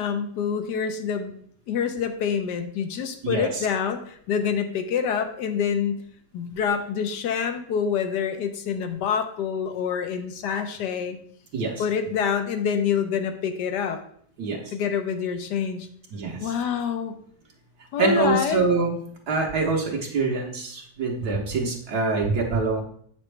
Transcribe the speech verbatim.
shampoo, here's the here's the payment. You just put it Yes. down, they're gonna pick it up and then drop the shampoo, whether it's in a bottle or in sachet, put Yes. it down, and then you're gonna pick it up Yes. together with your change. Yes. Wow. All And right. also, uh, I also experience with them since I get along